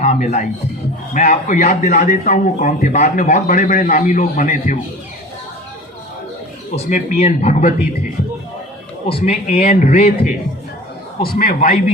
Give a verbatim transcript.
शामिल आई थी। मैं आपको याद दिला देता हूँ वो कौन थे। बाद में बहुत बड़े बड़े नामी लोग बने थे वो। उसमें पी एन भगवती थे, उसमें ए एन रे थे, उसमें वाई वी